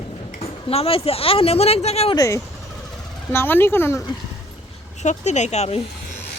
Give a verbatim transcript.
নামাইছে এখন এমন এক জায়গায় ওঠে নামানি কোনো শক্তি নাই কারোই